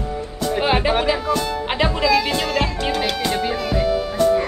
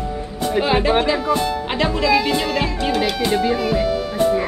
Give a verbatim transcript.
Oh, ada udah kok. Ada udah bibirnya udah dia udah udah biru ya. Masih ya.